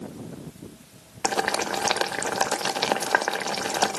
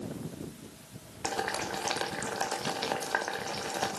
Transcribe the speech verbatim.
(no speech)